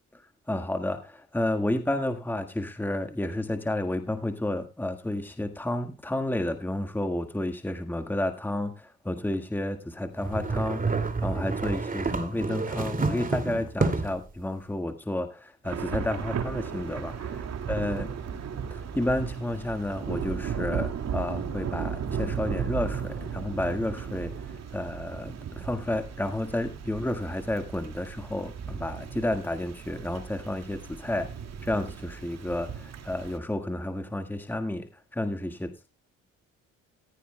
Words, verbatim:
啊，好的。呃，我一般的话，其实也是在家里，我一般会做呃做一些汤汤类的，比方说我做一些什么疙瘩汤，我做一些紫菜蛋花汤，然后还做一些什么味增汤。我可以大概来讲一下，比方说我做呃紫菜蛋花汤的心得吧。呃，一般情况下呢，我就是呃会把先烧一点热水，然后把热水呃放出来，然后在有热水还在滚的时候，把鸡蛋打进去，然后再放一些紫菜，这样子就是一个呃有时候可能还会放一些虾米，这样就是一些